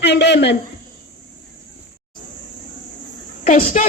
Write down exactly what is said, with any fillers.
and a month. Kashta